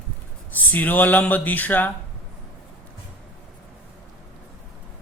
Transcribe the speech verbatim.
શિરોલંબ દિશા,